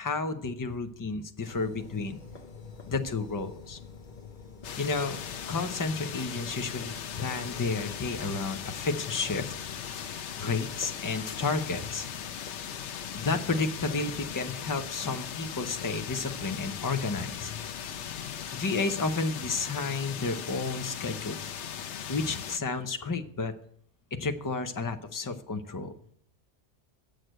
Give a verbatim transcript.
how daily routines differ between the two roles. You know, call center agents usually plan their day around a fixed shift, rates, and targets. That predictability can help some people stay disciplined and organized. V As often design their own schedule, which sounds great, but it requires a lot of self control.